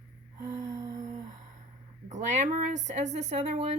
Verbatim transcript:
Uh, glamorous as this other one.